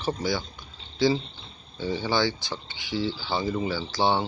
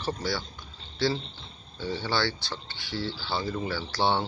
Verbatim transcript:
khop mai a tin helai chhak hi hang ilung lian tlang